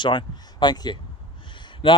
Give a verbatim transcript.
John. Thank you. Now,